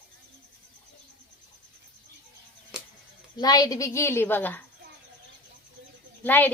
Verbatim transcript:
Light बी गेली बघा. Light